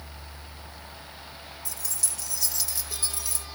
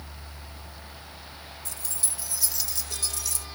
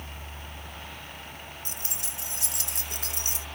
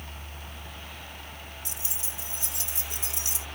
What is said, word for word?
(no speech)